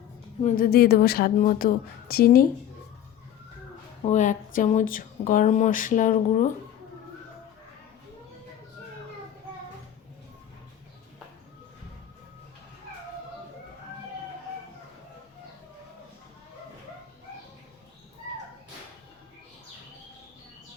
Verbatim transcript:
মধ্যে দিয়ে দেবো স্বাদ মতো চিনি ও এক চামচ গরম মশলার গুঁড়ো।